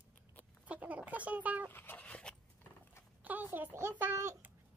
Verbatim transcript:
Take the little cushions out. Okay, here's the inside.